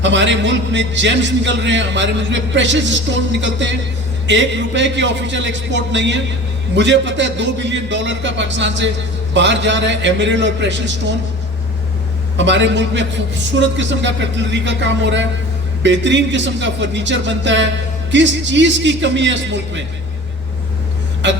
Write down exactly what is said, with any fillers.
हमारे मुल्क में जेम्स निकल रहे हैं, हमारे मुल्क में प्रेशियस स्टोन निकलते हैं। एक रुपए की ऑफिशियल एक्सपोर्ट नहीं है। मुझे पता है दो बिलियन डॉलर का पाकिस्तान से बाहर जा रहा है एमरल्ड और प्रेशियस स्टोन। हमारे मुल्क में खूबसूरत किस्म का कटलरी का काम हो रहा है, बेहतरीन किस्म का फर्नीचर बनता है। किस चीज की कमी है इस मुल्क में?